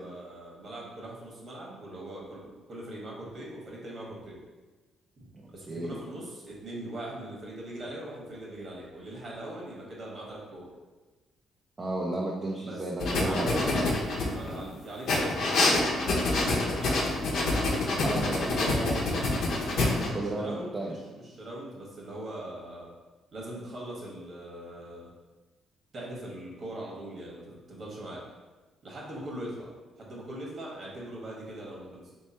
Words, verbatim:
ملعب كنا في نص ملعب، واللي هو كل كل فريق معاه كورتين والفريق التاني معاه كورتين. بس في كوره في اوكي. النص اتنين، واحد من الفريق ده بيجري عليه وواحد من الفريق ده بيجري عليه، واللي يلحق الاول يبقى كده معاه ثلاث كور. اه واللعبة بتمشي ازاي بس بقى كده؟ آه، في عليك كل مش راوند راوند، مش بتاعي. مش راوند، بس اللي هو لازم تخلص ال تحدف الكور على طول يعني، ما تفضلش معاك لحد ما كله يطلع، لحد ما كله يطلع اعتبره بقى دي كده راوند خلص.